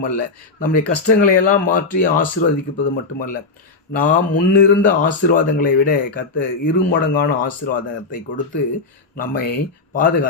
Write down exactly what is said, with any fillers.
அல்ல, நம்முடைய கஷ்டங்களை எல்லாம் மாற்றி ஆசீர்வதிப்பது மட்டுமல்ல, நாம் முன்னிருந்த ஆசீர்வாதங்களை விட கர்த்தர் இருமடங்கான ஆசீர்வாதத்தை கொடுத்து நம்மை பாதுகா